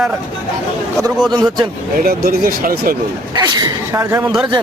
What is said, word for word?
কতটুকু ওজন হচ্ছেন? এটা ধরেছে সাড়ে ছয় মন। সাড়ে ছয় মন ধরেছেন?